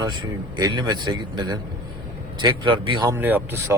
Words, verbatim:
Şimdi elli metre gitmeden tekrar bir hamle yaptı. Sağ